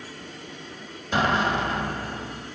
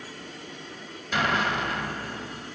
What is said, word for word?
(no speech)